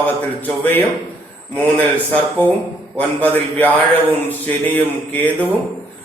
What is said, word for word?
ഭാവത്തിൽ ചൊവ്വയും, മൂന്നിൽ സർപ്പവും, ഒൻപതിൽ വ്യാഴവും ശനിയും കേതുവും,